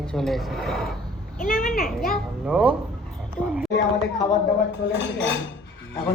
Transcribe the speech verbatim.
চলে এসেছে। হ্যালো, আমাদের খাবার দাবার চলে এসেছে। এখন